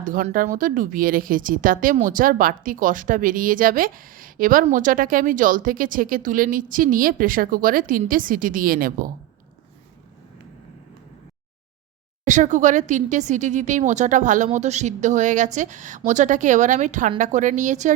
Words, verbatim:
আধ ঘন্টার মতো ডুবিয়ে রেখেছি, তাতে মোচার বাড়তি কষটা বেরিয়ে যাবে। এবার মোচাটাকে আমি জল থেকে ছেঁকে তুলে নিচ্ছি, নিয়ে প্রেসার কুকারে তিনটে সিটি দিয়ে নেব। প্রেসার কুকারে তিনটে সিটি দিতেই মোচাটা ভালো মতো সিদ্ধ হয়ে গেছে। মোচাটাকে এবার আমি ঠান্ডা করে নিয়েছি।